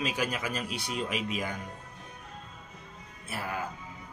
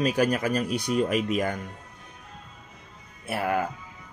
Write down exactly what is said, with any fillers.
May kanya-kanyang E C U I D yan. Yeah.